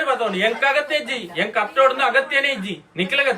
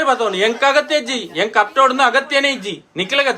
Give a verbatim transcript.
ಹೆಂಗ್ ಆಗತ್ತೆ ಅಜ್ಜಿ? ಹೆಂಗ್ ಕಪ್ಟ ಹೊಡೆದ ಅಗತ್ಯನೇ ಇಜ್ಜಿ ನಿಕ್ಲಗತ್ತೆ.